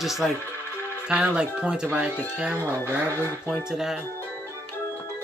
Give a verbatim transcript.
Just like, kind of like point it right at the camera or wherever you point it at.